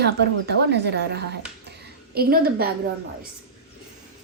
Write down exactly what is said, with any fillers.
यहाँ पर होता हुआ नज़र आ रहा है। Ignore the background noise.